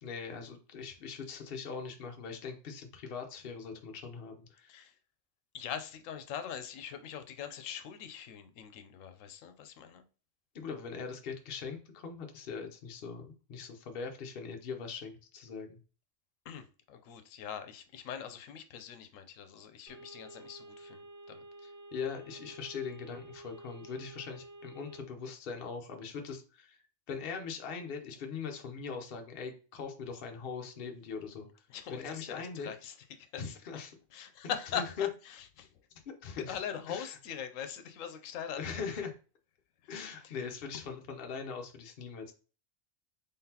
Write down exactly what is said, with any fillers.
Ne, also ich ich würde es tatsächlich auch nicht machen, weil ich denke, bisschen Privatsphäre sollte man schon haben. Ja, es liegt auch nicht daran, es ich würde mich auch die ganze Zeit schuldig fühlen ihm gegenüber, weißt du, was ich meine? Ja gut, aber wenn er das Geld geschenkt bekommen hat, ist ja jetzt nicht so nicht so verwerflich, wenn er dir was schenkt sozusagen. Ah, gut, ja, ich ich meine, also für mich persönlich meinte ich das. Also, ich würde mich die ganze Zeit nicht so gut fühlen damit. Ja, ich ich verstehe den Gedanken vollkommen. Würde ich wahrscheinlich im Unterbewusstsein auch, aber ich würde das wenn er mich einlädt, ich würde niemals von mir aus sagen: „Ey, kauf mir doch ein Haus neben dir“ oder so. Jo, Wenn er das ist mich ja auch einlädt dreist, Digga. Mit allein Haus direkt, weißt du, nicht mal so kleiner. Ne, das würde ich von von alleine aus würde ich's niemals